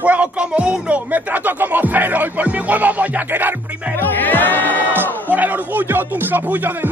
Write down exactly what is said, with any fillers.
Juego como uno, me trato como cero y por mi huevo voy a quedar primero. ¡Eh! Por el orgullo, tú un capullo de